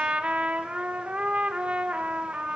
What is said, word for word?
(no speech)